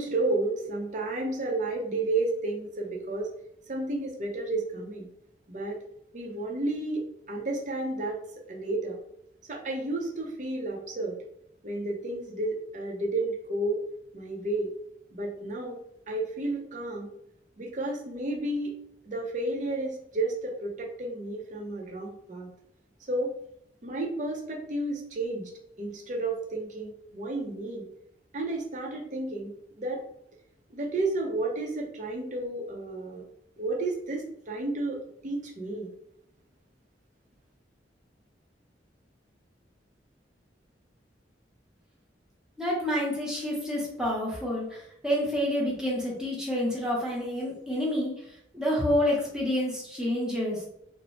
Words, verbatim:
So sometimes our life delays things because something is better is coming, but we only understand that later. So I used to feel upset when the things did, uh, didn't go my way, but now I feel calm because maybe the failure is just uh, protecting me from a wrong path. So my perspective is changed. Instead of thinking why me, and I started thinking that that is a, what is it trying to uh, what is this trying to teach me. That mindset shift is powerful. When failure becomes a teacher instead of an en- enemy, the whole experience changes.